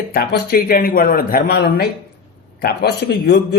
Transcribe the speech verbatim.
తపస్సు చేయడానికి వాళ్ళ వాళ్ళ ధర్మాలు ఉన్నాయి. తపస్సుకు యోగ్యులు